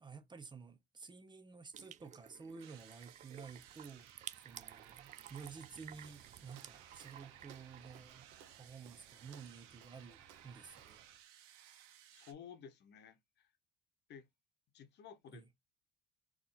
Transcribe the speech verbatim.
あ、やっぱりその睡眠の質とかそういうのが悪くなると、その如実になんか仕事のパフォーマンスとか脳に影響があるんですよね。そうですね。で、実はこれ、